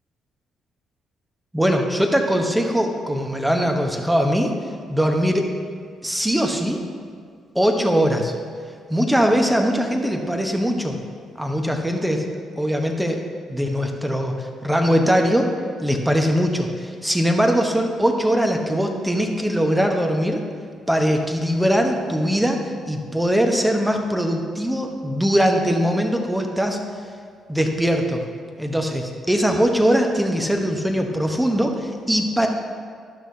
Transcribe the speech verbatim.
Bueno, yo te aconsejo, como me lo han aconsejado a mí, dormir sí o sí ocho horas. Muchas veces a mucha gente le parece mucho, a mucha gente, obviamente, de nuestro rango etario, les parece mucho. Sin embargo, son ocho horas las que vos tenés que lograr dormir para equilibrar tu vida y poder ser más productivo durante el momento que vos estás despierto. Entonces, esas ocho horas tienen que ser de un sueño profundo y para